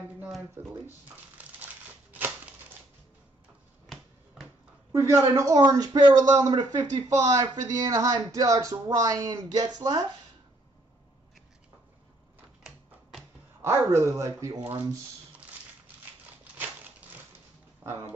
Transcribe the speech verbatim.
ninety-nine for the lease. We've got an orange parallel, number to fifty-five for the Anaheim Ducks, Ryan Getzlaf. I really like the orange. I don't know.